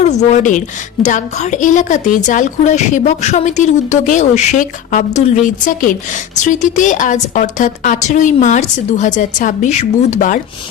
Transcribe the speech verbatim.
ওয়ার্ডের ডাকঘর এলাকাতে জালকুড়া সেবক সমিতির উদ্যোগে ও শেখ আব্দুল রেজ্জাকের স্মৃতিতে আজ অর্থাৎ আঠেরোই মার্চ দু হাজার ছাব্বিশ বুধবার